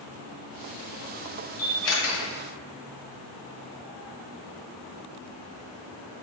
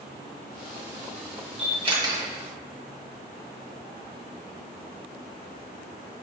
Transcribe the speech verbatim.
(no speech)